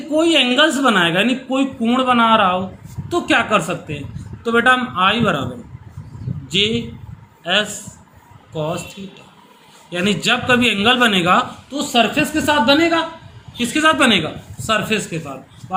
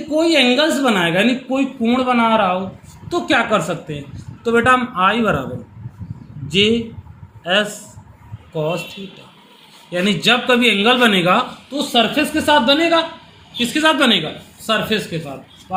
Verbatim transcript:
कोई एंगल्स बनाएगा, यानी कोई कोण बना रहा हो तो क्या कर सकते हैं, तो बेटा हम आई बराबर जे एस कॉस थीटा, यानी जब कभी एंगल बनेगा तो सरफेस के साथ बनेगा, किसके साथ बनेगा, सरफेस के साथ।